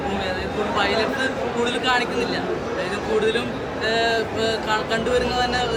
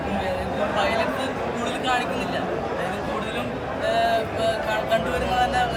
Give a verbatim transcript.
Movie. അതായത് violence കൂടുതൽ കാണിക്കുന്നില്ല. അതായത് കൂടുതലും കണ്ടുവരുന്നത് തന്നെ